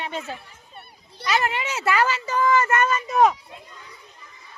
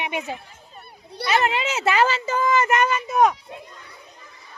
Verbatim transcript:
બેસો. અરે રેડી ધાવન તો ધાવન તો